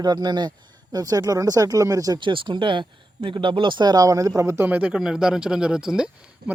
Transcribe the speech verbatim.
Dot in అనే వెబ్సైట్లో రెండు సైట్లలో మీరు చెక్ చేసుకుంటే మీకు డబ్బులు వస్తాయా రావనేది ప్రభుత్వం అయితే ఇక్కడ నిర్ధారించడం జరుగుతుంది.